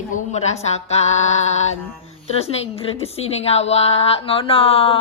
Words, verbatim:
Ibu merasakan. Terus nek gregesi ning awak ngono.